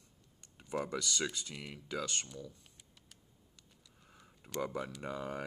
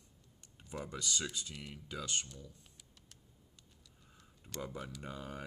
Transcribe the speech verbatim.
Divide by sixteen, decimal. Divide by nine.